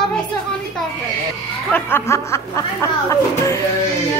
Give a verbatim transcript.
Anita.